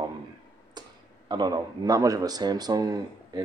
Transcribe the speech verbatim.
Um, I don't know, not much of a Samsung